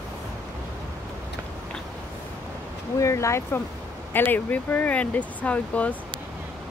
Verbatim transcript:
We're live from L A River, and this is how it goes